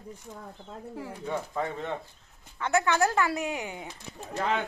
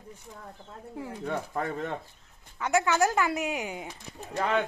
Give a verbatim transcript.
అదే కదలటండి